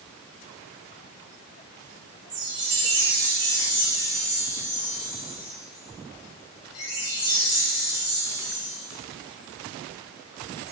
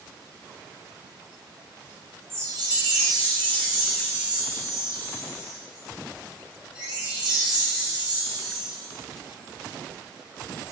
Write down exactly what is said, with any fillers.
(no speech)